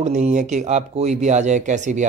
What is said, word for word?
नहीं है कि आप कोई भी आ जाए कैसे भी